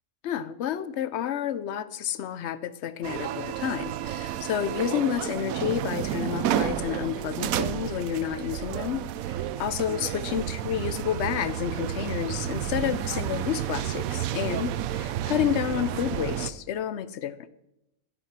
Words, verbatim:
Ah, well, there are lots of small habits that can add up over time. So, using less energy by turning off lights and unplugging things when you're not using them. Also, switching to reusable bags and containers instead of single use plastics. And cutting down on food waste. It all makes a difference.